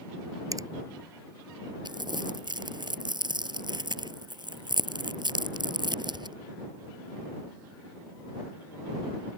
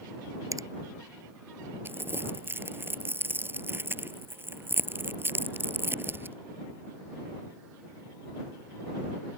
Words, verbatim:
(no speech)